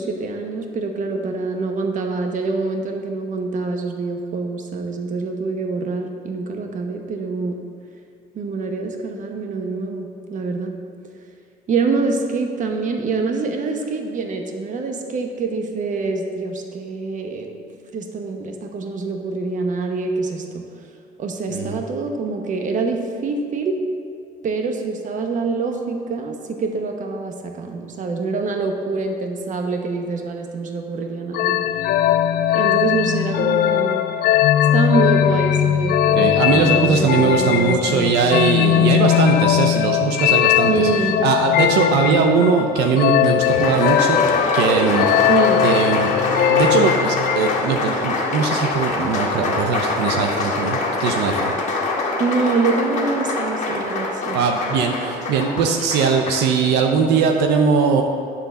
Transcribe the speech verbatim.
siete años, pero claro, para no aguantaba, ya llegó un momento en que no aguantaba esos videojuegos, ¿sabes? Entonces lo tuve que borrar y nunca lo acabé, pero me molaría descargármelo de nuevo, la verdad. Y era uno de skate también, y además era de skate bien hecho, no era de skate que dices, Dios, que esto, esta cosa no se le ocurriría a nadie, ¿qué es esto? O sea, estaba todo como que era difícil, pero si usabas la lógica sí que te lo acababas sacando, ¿sabes? No era una locura impensable que dices, vale, esto no se le ocurriría a nadie. Entonces, no sé, era como... Estaba muy guay ese juego. Okay. A mí los dibujos también me gustan mucho y hay, y hay bastantes, ¿eh? Si los buscas hay bastantes. Mm. Ah, de hecho, había uno que a mí me, me gustó jugar mucho, que... Mm. Eh, de hecho, eh, no, no sé si tú... No, creo que no tienes iPhone. ¿Tienes un iPhone? No, no tengo un Samsung. Ah, bien, bien. Pues si, al, si algún día tenemos